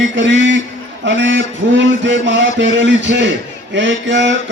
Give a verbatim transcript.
કરી અને ફૂલ જે માળા પહેરેલી છે એક